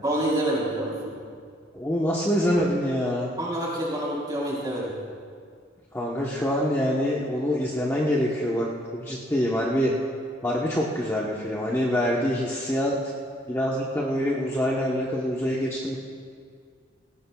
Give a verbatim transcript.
Onu izlemedim biliyor musun? Oğlum nasıl izlemedin ya? Ama herkes bana mutlu ama izlemedim. Kanka şu an yani onu izlemen gerekiyor bak çok ciddiyim harbi, harbi çok güzel bir film. Hani verdiği hissiyat birazcık da böyle uzayla alakalı uzaya geçtim